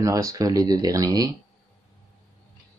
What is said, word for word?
Il ne me reste que les deux derniers.